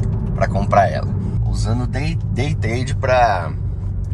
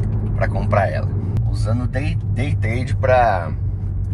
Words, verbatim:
para comprar ela. Usando o Day, Day Trade para